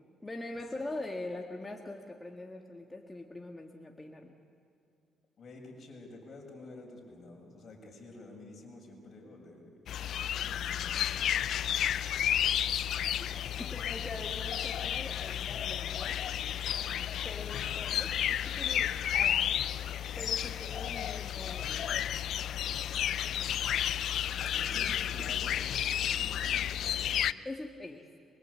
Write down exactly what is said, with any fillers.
Bueno, y me acuerdo de las primeras cosas que aprendí a hacer solita es que mi prima me enseñó a peinarme. Güey, qué chévere. ¿Te acuerdas cómo eran tus peinados? O sea, que así relamidísimo siempre, o de... Ese face.